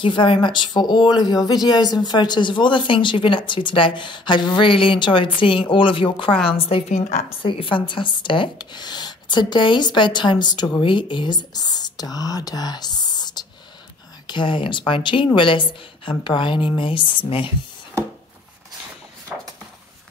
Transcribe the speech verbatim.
Thank you very much for all of your videos and photos of all the things you've been up to today. I've really enjoyed seeing all of your crowns. They've been absolutely fantastic. Today's bedtime story is Stardust. Okay, it's by Jean Willis and Bryony May Smith.